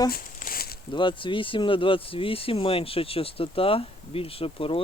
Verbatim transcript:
двадцять вісім на двадцять вісім, менша частота, більша порода.